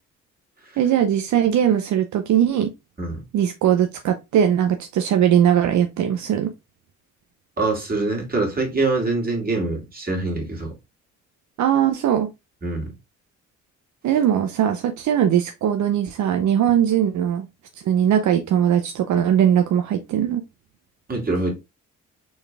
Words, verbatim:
え、じゃあ実際ゲームするときに、うん。ディスコード使って、なんかちょっと喋りながらやったりもするの？ああ、するね。ただ最近は全然ゲームしてないんだけど。ああー、そうん。う。え、でもさ、そっちのディスコードにさ、日本人の普通に仲いい友達とかの連絡も入ってんの？入ってる、入ってる。